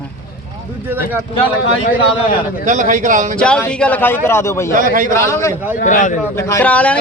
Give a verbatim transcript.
ਦੂਜੇ ਦਾ ਕੱਟ ਚੱਲ ਲਿਖਾਈ ਕਰਾ ਦਿਓ ਯਾਰ ਚੱਲ ਲਿਖਾਈ ਕਰਾ ਲੈਣੇ ਚੱਲ ਠੀਕ ਆ ਲਿਖਾਈ ਕਰਾ ਦਿਓ ਬਈ ਲਿਖਾਈ ਕਰਾ ਲੈਣੇ ਕਰਾ ਲੈਣੇ